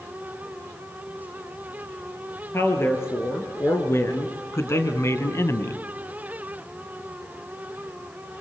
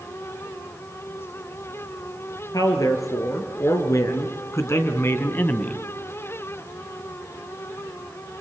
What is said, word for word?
How, therefore, or when, could they have made an enemy?